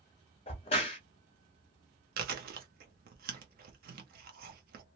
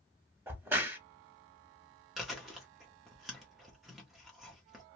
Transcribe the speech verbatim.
(no speech)